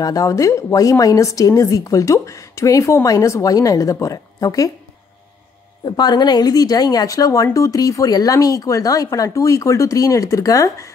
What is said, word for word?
அதாவது y minus ten is equal to twenty-four minus y நான் எழுத போறேன். ஓகே, பாருங்க நான் எழுதிட்டேன். இங்க ஆக்சுவலா one two three four எல்லாமே ஈக்குவல் தான். இப்போ நான் two equal to three ன்னு எடுத்திருக்கேன்.